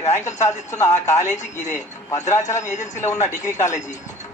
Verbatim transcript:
ర్యాంకులు సాధిస్తున్న ఆ కాలేజీ ఇదే. భద్రాచలం ఏజెన్సీలో ఉన్న డిగ్రీ కాలేజీ.